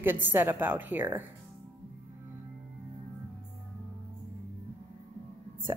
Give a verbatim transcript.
good setup out here. So